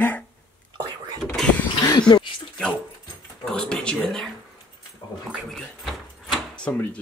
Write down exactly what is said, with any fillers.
There. Okay, we're good. No. She's like, yo, ghost bitch, you in there? Oh, okay, we good. Somebody just